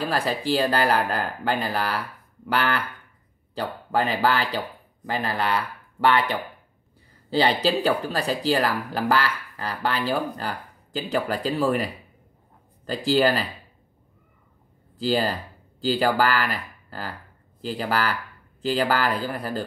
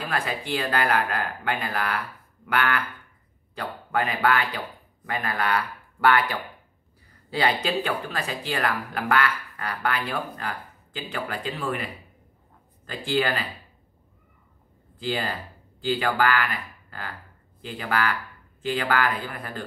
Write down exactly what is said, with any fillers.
Chúng ta sẽ chia, đây là bên này là ba chục, bên này ba chục, bên này là ba chục. Như vậy chín chục chúng ta sẽ chia làm làm ba, à, ba nhóm. À, chín chục là chín mươi này. Ta chia này. Chia này, chia cho ba này, à, chia cho ba. Chia cho ba thì chúng ta sẽ được